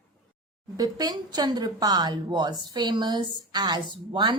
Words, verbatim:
Bipin Chandra Pal was famous as one